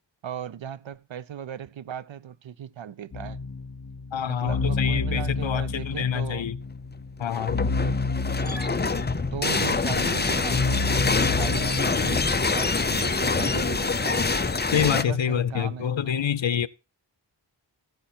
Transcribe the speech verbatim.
और जहाँ तक पैसे वगैरह की बात है तो ठीक ही ठाक देता है। हाँ हाँ, वो तो मतलब सही कुल है, मिला पैसे के तो अगर अच्छे तो देखें देना तो चाहिए। हाँ हाँ। तो देखा जाए तो ठीक ठाक है, कोई बुराई नहीं है पैसे की तो भाई। सही बात है, बस सही वही बात है, काम है। वो तो देने ही चाहिए।